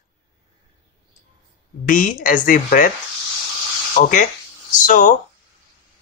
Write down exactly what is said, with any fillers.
B as the breath. Okay, so